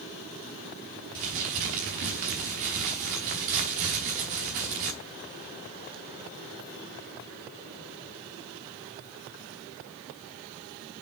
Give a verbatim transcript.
(no speech)